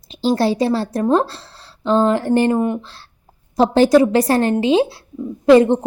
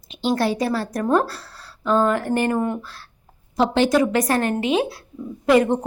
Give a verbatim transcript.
ఇంకైతే మాత్రము నేను పప్పు అయితే రుబ్బేసానండి. పెరుగు